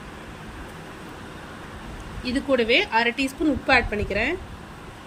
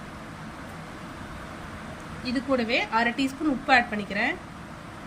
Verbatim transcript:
இது கூடவே அரை டீஸ்பூன் உப்பு ஆட் பண்ணிக்கிறேன்.